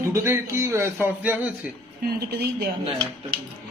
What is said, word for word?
দুটোতে কি সস দেওয়া হয়েছে? হুম, দুটোতেই দেওয়া হয়েছে।